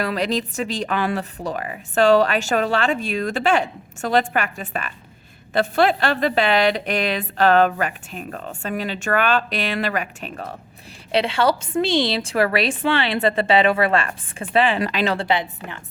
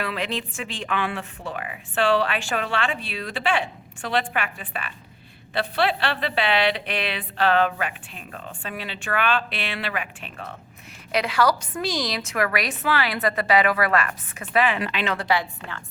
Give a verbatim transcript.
it needs to be on the floor. So I showed a lot of you the bed. So let's practice that. The foot of the bed is a rectangle. So I'm going to draw in the rectangle. It helps me to erase lines that the bed overlaps, because then I know the bed's not